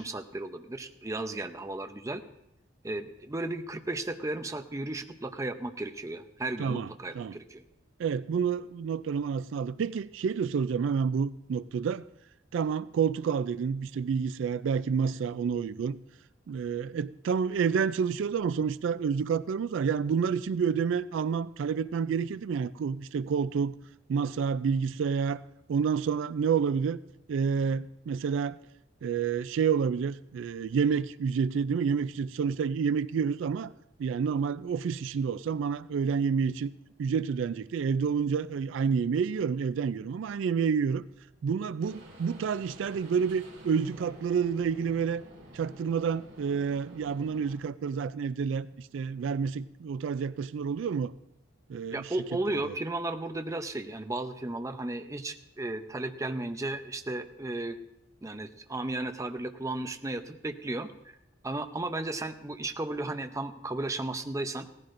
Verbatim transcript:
saatleri olabilir. Yaz geldi, havalar güzel. Ee, böyle bir kırk beş dakika, yarım saat bir yürüyüş mutlaka yapmak gerekiyor ya. Her gün tamam, mutlaka yapmak tamam. gerekiyor. Evet, bunu notlarım arasına aldım. Peki şeyi de soracağım hemen bu noktada. Tamam, koltuk al dedin, işte bilgisayar, belki masa ona uygun. E, tamam, evden çalışıyoruz ama sonuçta özlük haklarımız var. Yani bunlar için bir ödeme almam, talep etmem gerekirdi mi? Yani işte koltuk, masa, bilgisayar, ondan sonra ne olabilir? E, mesela e, şey olabilir, e, yemek ücreti değil mi? Yemek ücreti, sonuçta yemek yiyoruz ama yani normal ofis işinde olsam bana öğlen yemeği için ücret ödenecekti. Evde olunca aynı yemeği yiyorum, evden yiyorum ama aynı yemeği yiyorum. Bunlar, bu bu tarz işlerde böyle bir özlük haklarıyla ilgili böyle çaktırmadan e, ya bunların özlük hakları zaten evdeler, işte vermesek, o tarz yaklaşımlar oluyor mu? E, ya oluyor. Yani. Firmalar burada biraz şey, yani bazı firmalar hani hiç e, talep gelmeyince işte e, yani amiyane tabirle kulağının üstüne yatıp bekliyor. Ama ama bence sen bu iş kabulü hani tam kabul aşamasındaysan